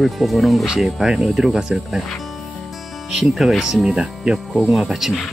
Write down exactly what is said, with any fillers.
뽑아놓은 것이 과연 어디로 갔을까요? 힌트가 있습니다. 옆 고구마 밭입니다.